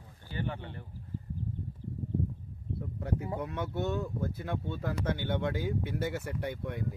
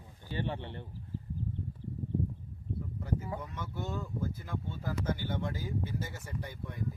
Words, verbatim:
లేవు. సో ప్రతి కొమ్మకు వచ్చిన పూత అంతా నిలబడి పిందెగా సెట్ అయిపోయింది.